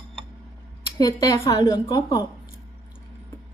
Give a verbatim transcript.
เฮ็ดแต่ขาเหลืองกรอบกรอบ